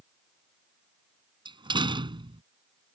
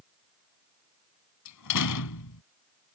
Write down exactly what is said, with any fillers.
(no speech)